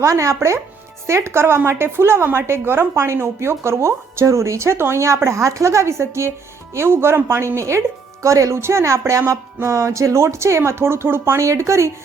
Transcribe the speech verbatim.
રવાને આપણે સેટ કરવા માટે, ફૂલાવવા માટે ગરમ પાણીનો ઉપયોગ કરવો જરૂરી છે. તો અહીંયા આપણે હાથ લગાવી શકીએ એવું ગરમ પાણી મેં એડ કરેલું છે અને આપણે આમાં જે લોટ છે એમાં થોડું થોડું પાણી એડ કરી